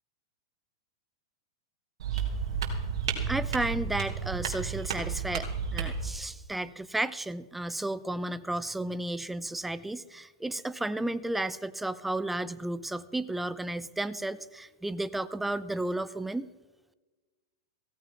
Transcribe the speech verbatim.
I find that uh, social satisfa- uh, satisfaction uh, so common across so many Asian societies. It's a fundamental aspect of how large groups of people organize themselves. Did they talk about the role of women?